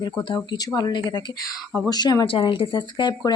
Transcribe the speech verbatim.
কোথাও কিছু ভালো লেগে থাকে অবশ্যই আমার চ্যানেলটি সাবস্ক্রাইব করে